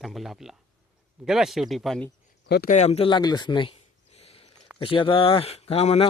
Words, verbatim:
थांबला आपला, गेला शेवटी पाणी. खत काही आमचं लागलंच नाही. अशी आता का म्हणा